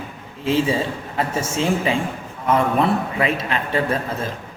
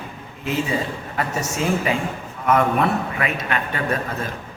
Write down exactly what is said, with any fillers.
either at the same time or one right after the other.